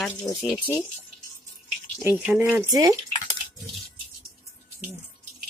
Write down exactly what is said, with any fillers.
ভাত বসিয়েছি। এইখানে আছে